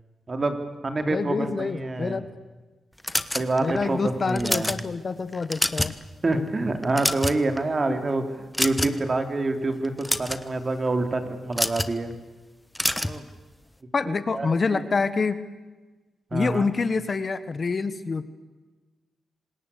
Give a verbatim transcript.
मतलब खाने पे फोकस नहीं है, मेरा परिवार पे फोकस दोस्ताना चलता उल्टा सा स्वाद अच्छा है। हाँ तो वही है ना यार, इन्हें यूट्यूब चला के यूट्यूब पे तो तारक मेहता का उल्टा चश्मा लगा दिए। पर देखो मुझे लगता है कि ये हाँ उनके लिए सही है, रील्स यूट्यूब